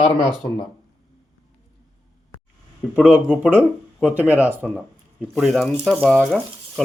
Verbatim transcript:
కారం వేస్తున్నాం. ఇప్పుడు ఒక గుప్పుడు కొత్తిమీర వేస్తున్నాం. ఇప్పుడు ఇదంతా బాగా